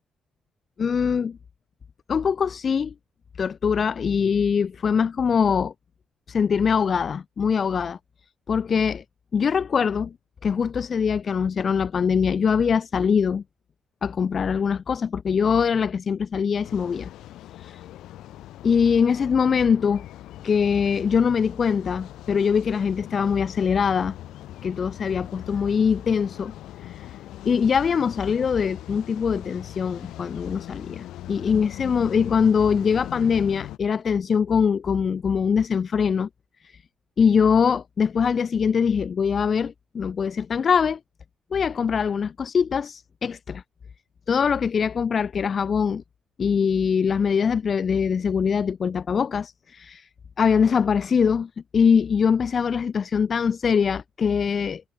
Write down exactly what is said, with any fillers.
Mm, un poco sí, tortura, y fue más como sentirme ahogada, muy ahogada, porque yo recuerdo que justo ese día que anunciaron la pandemia, yo había salido a comprar algunas cosas, porque yo era la que siempre salía y se movía. Y en ese momento que yo no me di cuenta, pero yo vi que la gente estaba muy acelerada, que todo se había puesto muy tenso. Y ya habíamos salido de un tipo de tensión cuando uno salía. Y en ese mo- y cuando llega pandemia, era tensión con, con como un desenfreno. Y yo después al día siguiente dije, voy a ver, no puede ser tan grave, voy a comprar algunas cositas extra. Todo lo que quería comprar, que era jabón y las medidas de, pre- de, de seguridad, tipo el tapabocas, habían desaparecido. Y yo empecé a ver la situación tan seria que